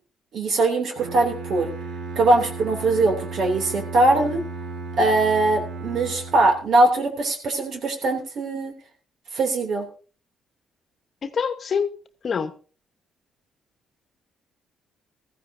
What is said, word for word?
e só íamos cortar e pôr. Acabámos por não fazê-lo porque já ia ser tarde, uh, mas pá, na altura pareceu-nos bastante fazível. Então, sim, não.